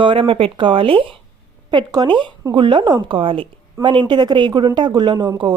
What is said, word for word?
గౌరమ్మ పెట్టుకోవాలి. పెట్టుకొని గుళ్ళో నోముకోవాలి. మన ఇంటి దగ్గర ఏ గుడి ఉంటే ఆ గుళ్ళో నోముకోవాలి.